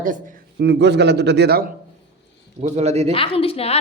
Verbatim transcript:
তুমি গোছ গলা দুটো দিয়ে দাও, গোছ গলা দিয়ে দে এখন দিস না।